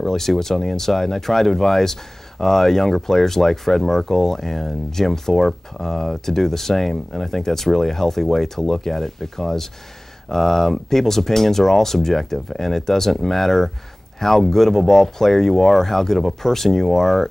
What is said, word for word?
really see what's on the inside. And I try to advise uh, younger players like Fred Merkle and Jim Thorpe uh, to do the same. And I think that's really a healthy way to look at it, because um, people's opinions are all subjective, and it doesn't matter how good of a ball player you are or how good of a person you are.